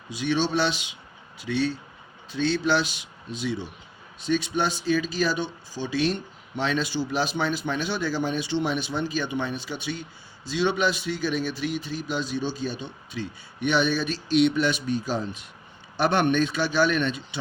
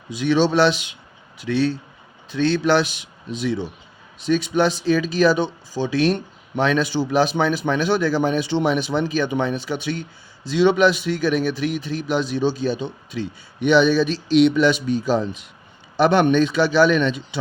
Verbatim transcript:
Zero plus three, three plus zero, six plus eight किया तो fourteen, minus two, plus minus minus हो जाएगा, minus two minus one किया तो minus का थ्री, ज़ीरो प्लस थ्री करेंगे थ्री, थ्री प्लस ज़ीरो किया तो थ्री। ये आ जाएगा जी ए प्लस बी का आंसर। अब हमने इसका क्या लेना है जी,